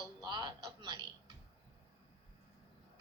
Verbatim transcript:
a lot of money.